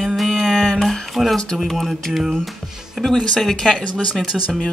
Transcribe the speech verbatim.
And then what else do we want to do? Maybe we can say the cat is listening to some music.